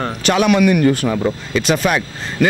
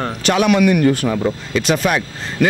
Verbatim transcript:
చాలా మందిని చూసిన బ్రో, ఇట్స్ అ ఫ్యాక్ట్.